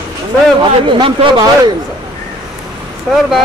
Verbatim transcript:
sir ma'am थोड़ा बाहर sir